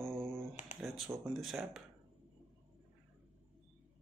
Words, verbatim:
let's open this app.